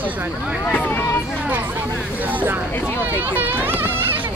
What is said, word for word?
She's right. It's you. Thank you.